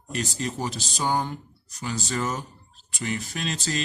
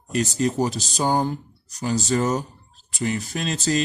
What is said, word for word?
is equal to sum from zero to infinity